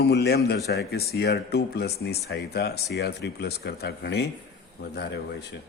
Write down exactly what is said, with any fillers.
મૂલ્ય એમ દર્શાવે કે C R two પ્લસની સ્થાયીતા C R three plus કરતાં ઘણી વધારે હોય છે.